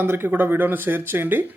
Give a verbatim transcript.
అందరికీ కూడా వీడియోను షేర్ చేయండి.